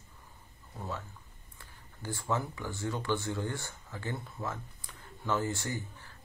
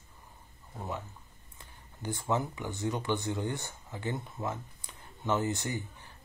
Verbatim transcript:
one. This one plus zero plus zero is again one. Now you see